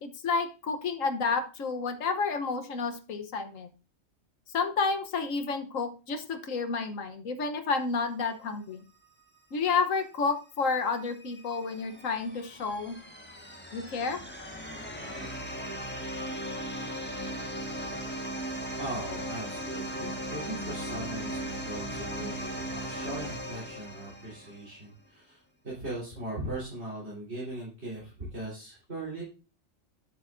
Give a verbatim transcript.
It's like cooking adapt to whatever emotional space I'm in. Sometimes I even cook just to clear my mind, even if I'm not that hungry. Do you ever cook for other people when you're trying to show you care? Oh, absolutely. Cooking for someone is a way of showing affection or appreciation. It feels more personal than giving a gift because you're